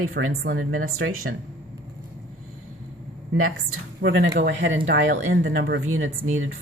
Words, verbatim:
for insulin administration. Next, we're going to go ahead and dial in the number of units needed